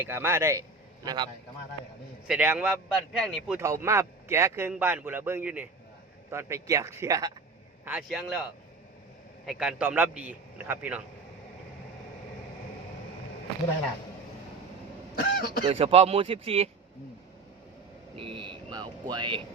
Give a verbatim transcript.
ก็มาได้นะครับก็มาได้ครับนี่แสดงว่าบ้านแพงนี่ผู้เฒ่ามาแก่เครื่องบ้านบุระเบิ้งอยู่นี่ตอนไปเกี่ยวเสียหาเสียงแล้วให้การตอบรับดีนะครับพี่น้องไม่ได้หรอกโดยเฉพาะมูสิบสี่นี่มาเอากล้วย